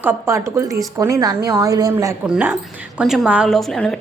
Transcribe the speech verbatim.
cup అటుకులు తీసుకొని దాన్ని ఆయిల్ ఏం లేకుండా కొంచెం బాగా లో ఫ్లేమ్లో